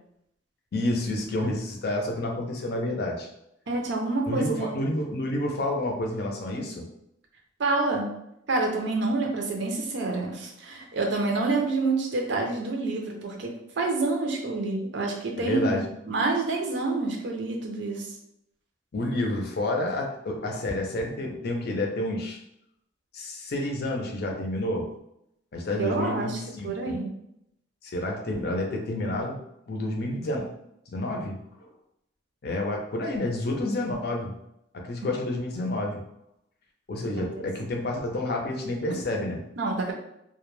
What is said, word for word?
Isso, isso, que iam ressuscitar ela, só que não aconteceu na verdade. É, tinha alguma No livro, coisa, fa- né? no livro, no livro fala alguma coisa em relação a isso? Fala. Cara, eu também não lembro, pra ser bem sincera. Eu também não lembro de muitos detalhes do livro, porque faz anos que eu li. Eu acho que É tem verdade. mais de dez anos que eu li tudo isso. O livro, fora a, a série. A série tem, tem o quê? Deve ter uns seis anos que já terminou? A gente está em Eu acho que por dois mil e vinte e cinco. aí. Será que tem, ela deve ter terminado por dois mil e dezenove? É, eu acho- por aí, né? dezoito ou dezenove. Acredito que eu acho que é dois mil e dezenove. Ou seja, Pode é que o ser. tempo passa tão rápido que a gente nem percebe, né? Não, tá